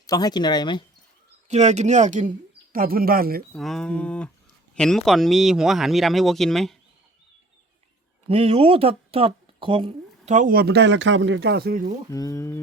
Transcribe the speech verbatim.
ต้องให้กินอะไรไหมกินอะไรกินหญ้ากินตามพื้นบ้านเลยอ๋อเห็นเมื่อก่อนมีหัวอาหารมีดำให้วัวกินไหมมีอยู่ถ้าถ้าของถ้าอ้วนมันได้ราคามันก็กล้าซื้ออยู่